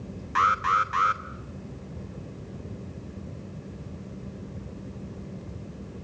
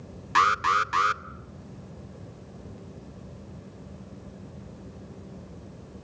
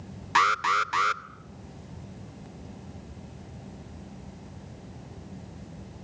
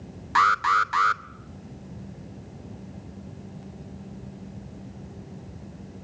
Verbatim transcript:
(no speech)